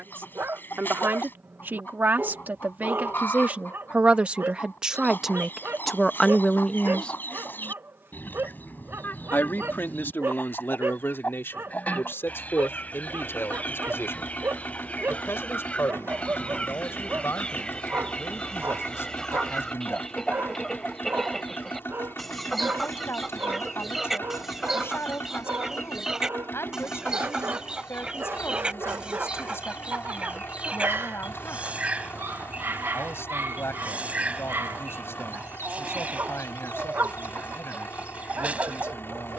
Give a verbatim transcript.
and behind it she grasped at the vague accusation her other suitor had tried to make to her unwilling ears. I reprint Mister Malone's letter of resignation, which sets forth in detail its position. The President's pardon acknowledging by him the grave injustice that has been done. We pointed out to her on the trip a shadow cast by the men, and which we believe bear considerable resemblance to the spectral hand wearing around Kathy. Alice Stone Blackwell, daughter of Lucius Stone, herself a pioneer suffrage leader and editor, wrote to Mister Malone,